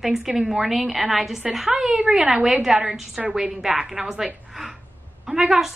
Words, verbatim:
Thanksgiving morning, and I just said, hi, Avery, and I waved at her, and she started waving back, and I was like, oh my gosh,